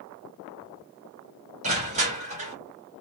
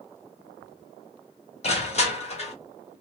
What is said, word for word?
(no speech)